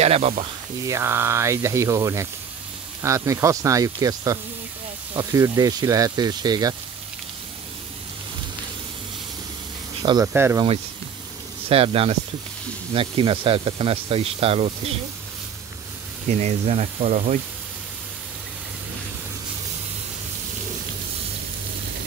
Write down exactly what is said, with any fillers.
Gyere, baba! Jaj, de jó neki! Hát még használjuk ki ezt a, a fürdési lehetőséget. És az a tervem, hogy szerdán ezt megkimeszeltetem, ezt a istálót is kinézzenek valahogy.